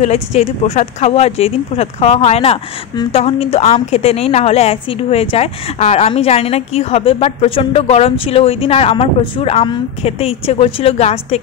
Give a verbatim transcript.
চলেছে যেহেতু প্রসাদ খাবো, আর যেদিন প্রসাদ খাওয়া হয় না তখন কিন্তু আম খেতে নেই, না হলে অ্যাসিড হয়ে যায়। আর আমি জানি না কি হবে, বাট প্রচণ্ড গরম ছিল ওই দিন, আর আমার প্রচুর আম খেতে ইচ্ছে করছিল গাছ থেকে।